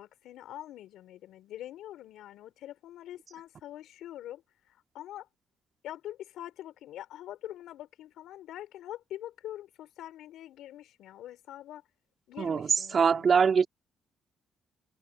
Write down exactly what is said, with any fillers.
Bak seni almayacağım elime. Direniyorum yani. O telefonla resmen savaşıyorum. Ama ya dur bir saate bakayım. Ya hava durumuna bakayım falan derken hop bir bakıyorum sosyal medyaya girmişim ya. O hesaba O girmişim yani. saatler geç